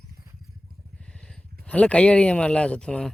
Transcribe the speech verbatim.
நல்லா கையடிங்க மாதிரில சுத்தமாக